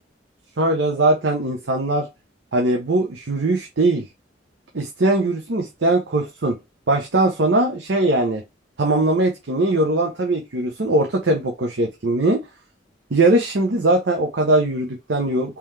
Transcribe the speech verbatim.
Şöyle zaten insanlar hani bu yürüyüş değil. İsteyen yürüsün, isteyen koşsun. Baştan sona şey yani tamamlama etkinliği, yorulan tabii ki yürüsün. Orta tempo koşu etkinliği. Yarış şimdi zaten o kadar yürüdükten,